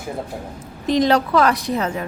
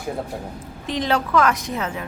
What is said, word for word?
তিন লক্ষ আশি হাজার।